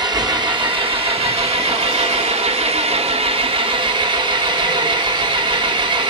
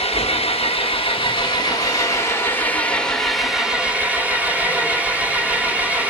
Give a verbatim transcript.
(no speech)